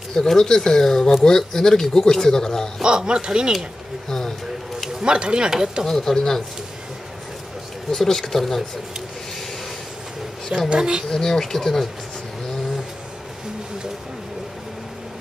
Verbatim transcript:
ガルテーセはごエネルギーごこ必要だから。あ、まだ足りねえじゃん。うん、まだ足りない。やった。まだ足りないんですよ。恐ろしく足りないんですよ。しかもエネを引けてないんですよね。